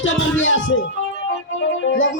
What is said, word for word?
বাচ্চা আমার মেয়ে আছে।